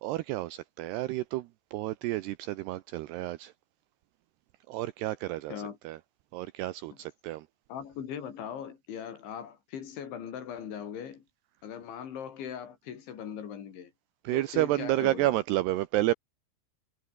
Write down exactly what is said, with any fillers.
और क्या हो सकता है यार, ये तो बहुत ही अजीब सा दिमाग चल रहा है आज। और क्या करा जा क्या? सकता है? और क्या सोच सकते हैं हम? आप मुझे बताओ यार, आप फिर से बंदर बन जाओगे। अगर मान लो कि आप फिर से बंदर बन गए, तो फिर से फिर क्या बंदर का क्या करोगे? मतलब है? मैं पहले